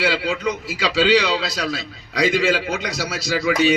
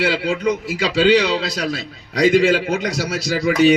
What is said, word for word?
వేల కోట్లు ఇంకా పెరిగే అవకాశాలు ఉన్నాయి. ఐదు వేల కోట్లకు సంబంధించినటువంటి